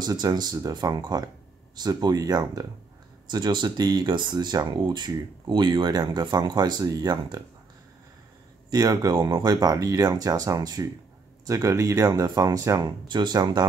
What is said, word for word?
是真实的方块，是不一样的。这就是第一个思想误区，误以为两个方块是一样的。第二个，我们会把力量加上去，这个力量的方向就相当